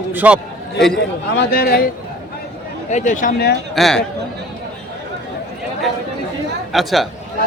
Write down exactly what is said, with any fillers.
সব এই আমাদের এই যে সামনে হ্যাঁ আচ্ছা